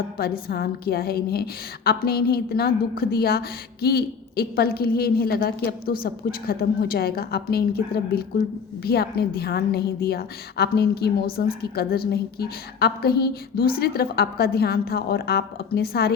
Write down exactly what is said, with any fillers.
परेशान किया है इन्हें, आपने इन्हें इतना दुख दिया कि एक पल के लिए इन्हें लगा कि अब तो सब कुछ ख़त्म हो जाएगा। आपने इनकी तरफ बिल्कुल भी आपने ध्यान नहीं दिया, आपने इनकी इमोशंस की कदर नहीं की। आप कहीं दूसरी तरफ आपका ध्यान था और आप अपने सारे